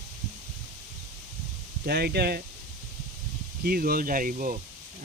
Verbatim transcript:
এটা কি জল ঝাৰিব